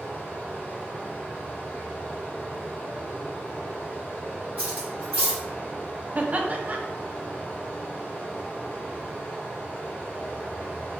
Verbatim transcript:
(no speech)